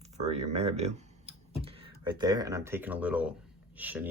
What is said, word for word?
for your Marabou right there. And I'm taking a little chenille